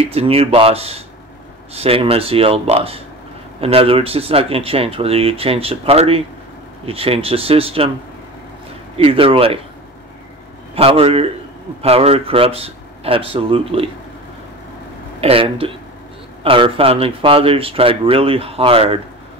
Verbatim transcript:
the new boss same as the old boss. In other words, it's not going to change whether you change the party, you change the system. Either way, power power corrupts absolutely. And our founding fathers tried really hard